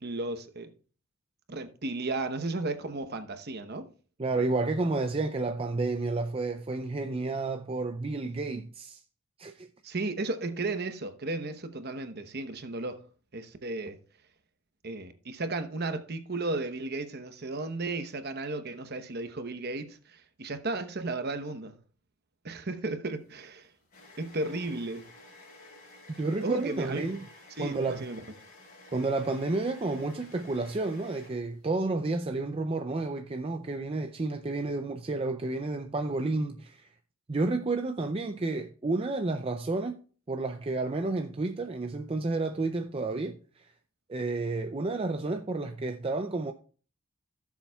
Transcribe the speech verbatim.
los eh, reptilianos, ellos es como fantasía, ¿no? Claro, igual que como decían que la pandemia la fue, fue ingeniada por Bill Gates. Sí, ellos eh, creen eso, creen eso totalmente, siguen creyéndolo. Es, eh, eh, y sacan un artículo de Bill Gates en no sé dónde y sacan algo que no sabes si lo dijo Bill Gates y ya está, esa es la verdad del mundo. Es terrible. Yo Ojo recuerdo que me... a mí- también Sí, cuando la, decime. cuando la pandemia había como mucha especulación, ¿no? De que todos los días salía un rumor nuevo y que no, que viene de China, que viene de un murciélago, que viene de un pangolín. Yo recuerdo también que una de las razones por las que, al menos en Twitter, en ese entonces era Twitter todavía, eh, una de las razones por las que estaban como